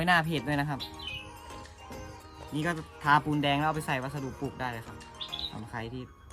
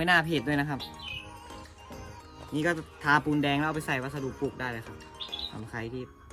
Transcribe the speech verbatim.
หน้าเพจด้วยนะครับนี่ก็ทาปูนแดงแล้วเอาไปใส่วัสดุปลูกได้เลยครับสำหรับใครที่